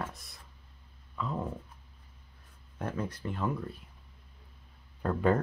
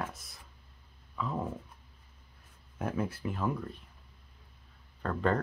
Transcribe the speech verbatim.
Yes. Oh, that makes me hungry. For birds.